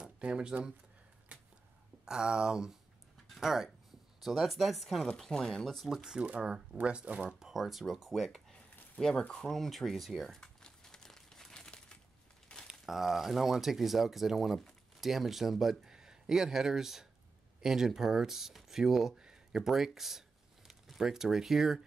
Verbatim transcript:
damage them. Um, all right, so that's that's kind of the plan. Let's look through our rest of our parts real quick. We have our chrome trees here. Uh, I don't want to take these out because I don't want to damage them, but you got headers, engine parts, fuel, your brakes. Brakes are right here.